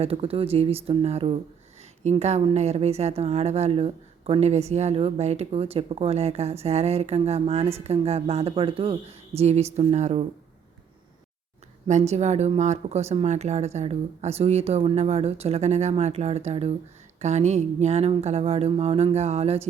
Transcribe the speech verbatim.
బ్రతుకుతూ జీవిస్తున్నారు. ఇంకా ఉన్న ఇరవై శాతం ఆడవాళ్ళు కొన్ని విషయాలు బయటకు చెప్పుకోలేక శారీరకంగా మానసికంగా బాధపడుతూ జీవిస్తున్నారు. మంచివాడు మార్పు కోసం మాట్లాడుతాడు. అసూయతో ఉన్నవాడు చులకనగా మాట్లాడుతాడు. కానీ జ్ఞానం కలవాడు మౌనంగా ఆలోచి